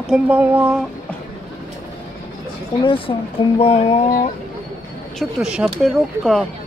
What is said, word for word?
こんばんは。お姉さんこんばんは。ちょっとしゃべろっか。